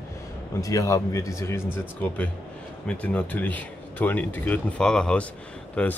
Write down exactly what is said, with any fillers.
Und hier haben wir diese riesen Sitzgruppe mit dem natürlich tollen integrierten Fahrerhaus. Da ist